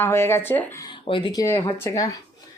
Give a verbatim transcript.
হয়ে গেছে, ওইদিকে হচ্ছে গা